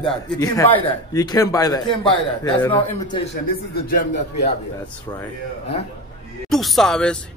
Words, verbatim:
that. You can't yeah. buy that. You can't buy that. You can't buy that. That's yeah, no imitation. This is the gem that we have here. That's right. Yeah. Huh? Tú sabes.